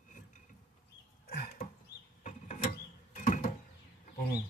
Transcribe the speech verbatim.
Oh.